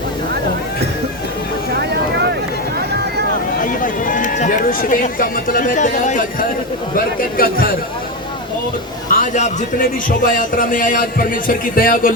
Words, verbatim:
यरूशलेम का मतलब है दया का घर, बरकत का घर। और आज आप जितने भी शोभा यात्रा में आए, आज परमेश्वर की दया को